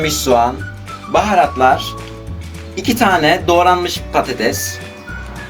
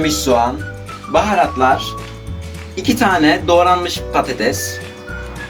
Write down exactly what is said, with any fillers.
soğan, baharatlar, iki tane doğranmış patates,